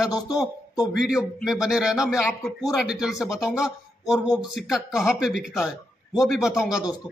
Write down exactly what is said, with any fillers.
दोस्तों तो वीडियो में बने रहना, मैं आपको पूरा डिटेल से बताऊंगा और वो सिक्का कहाँ पे बिकता है वो भी बताऊंगा दोस्तों।